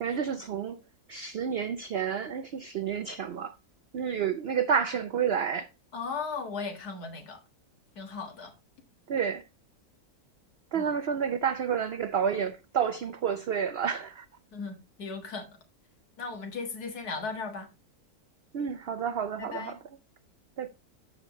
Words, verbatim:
反正就是从十年前，哎，是十年前吗？就是有那个《大圣归来》哦，我也看过那个，挺好的。对，但他们说那个《大圣归来》那个导演道心破碎了。嗯，也有可能。那我们这次就先聊到这儿吧。嗯，好的，好的，好的，好的。